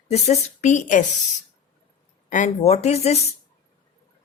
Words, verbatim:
This is P S. And what is this?